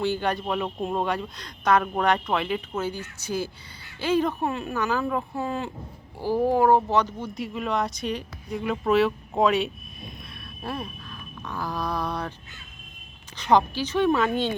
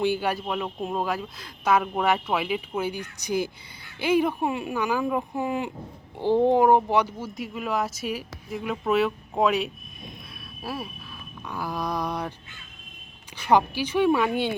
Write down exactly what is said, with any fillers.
পুঁই গাছ বলো কুমড়ো গাছ তার গোড়ায় টয়লেট করে দিচ্ছে, এই রকম নানান রকম ওরও বদবুদ্ধিগুলো আছে যেগুলো প্রয়োগ করে। হ্যাঁ, আর সব কিছুই মানিয়ে